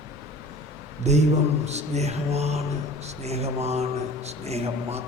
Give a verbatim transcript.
ദൈവം സ്നേഹമാണ്, സ്നേഹമാണ്, സ്നേഹം മാത്രം.